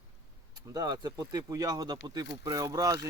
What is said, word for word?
Да, це по типу ягода, по типу преображення.